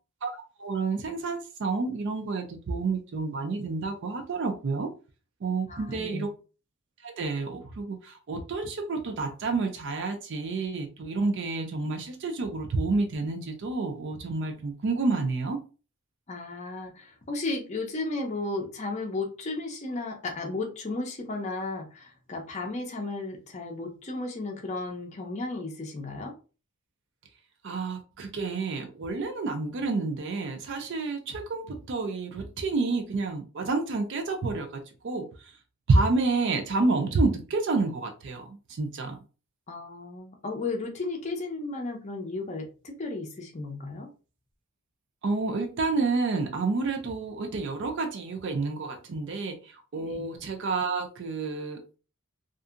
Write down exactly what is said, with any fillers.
뭐 생산성 이런 거에도 도움이 좀 많이 된다고 하더라고요. 어 근데 아. 이렇 네네. 어 그리고 어떤 식으로 또 낮잠을 자야지 또 이런 게 정말 실질적으로 도움이 되는지도 어 정말 좀 궁금하네요. 아. 혹시 요즘에 뭐 잠을 못 주무시나 아 아 못 주무시거나 그러니까 밤에 잠을 잘 못 주무시는 그런 경향이 있으신가요? 아 그게 원래는 안 그랬는데 사실 최근부터 이 루틴이 그냥 와장창 깨져 버려 가지고 밤에 잠을 엄청 늦게 자는 것 같아요 진짜. 아. 아 왜 루틴이 깨질 만한 그런 이유가 특별히 있으신 건가요? 어 일단은 아무래도 일단 여러 가지 이유가 있는 것 같은데 네. 어 제가 그